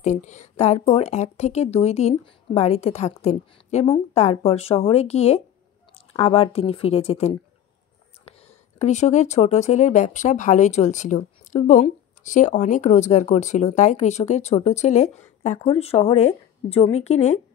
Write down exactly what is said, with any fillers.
তারপর এক থেকে দুই দিন বাড়িতে থাকতেন এবং তারপর শহরে গিয়ে আবার তিনি ফিরে যেতেন। কৃষকের ছোট ছেলের ব্যবসা ভালোই চলছিল এবং সে অনেক রোজগার করছিল। তাই কৃষকের ছোট ছেলে এখন শহরে জমি কিনে